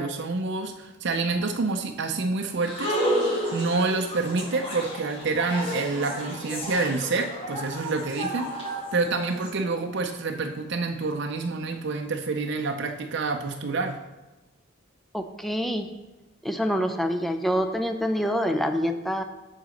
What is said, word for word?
Los hongos, o sea, alimentos como si, así muy fuertes, no los permite porque alteran la conciencia del ser, pues eso es lo que dicen, pero también porque luego pues repercuten en tu organismo, ¿no? Y puede interferir en la práctica postural. Ok, eso no lo sabía. Yo tenía entendido de la dieta